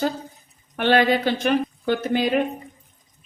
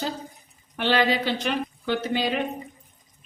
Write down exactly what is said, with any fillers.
అలాగే కొంచెం కొత్తిమీర